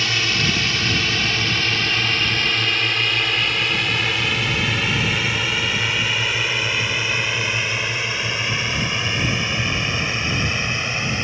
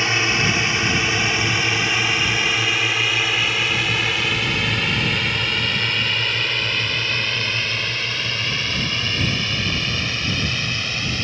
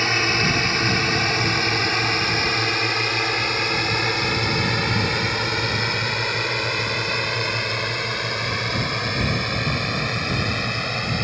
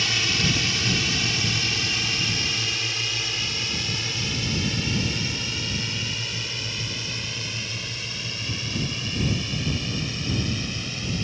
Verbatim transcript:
(no speech)